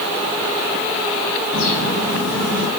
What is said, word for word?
(no speech)